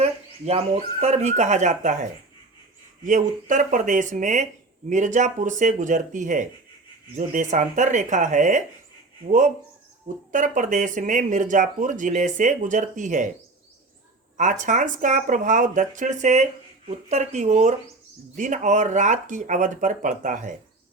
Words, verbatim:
यामोत्तर भी कहा जाता है। ये उत्तर प्रदेश में मिर्ज़ापुर से गुजरती है। जो देशांतर रेखा है वो उत्तर प्रदेश में मिर्ज़ापुर ज़िले से गुजरती है। अक्षांश का प्रभाव दक्षिण से उत्तर की ओर दिन और रात की अवधि पर पड़ता है।